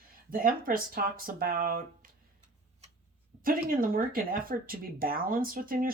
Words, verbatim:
The Empress talks about putting in the work and effort to be balanced within your